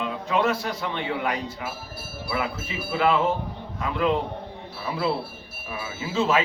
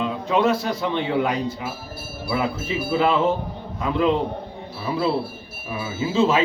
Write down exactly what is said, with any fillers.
चौरस्तासम्म यो लाइन छ। बडा खुसीको कुरा हो। हाम्रो हाम्रो हिन्दू भाइ